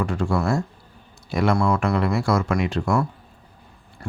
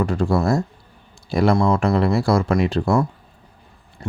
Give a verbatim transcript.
போட்டுட்ருக்கோங்க. எல்லா மாவட்டங்களையுமே கவர் பண்ணிகிட்ருக்கோம்.